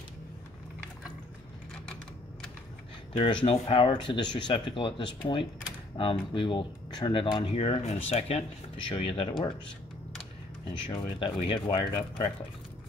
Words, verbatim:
There is no power to this receptacle at this point. Um, we will turn it on here in a second to show you that it works and show you that we had wired up correctly.